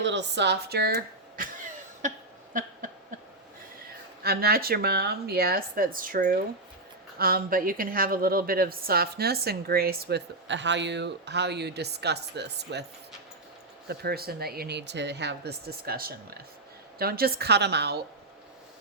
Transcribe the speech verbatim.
A little softer. I'm not your mom. Yes, that's true. Um, but you can have a little bit of softness and grace with how you how you discuss this with the person that you need to have this discussion with. Don't just cut them out.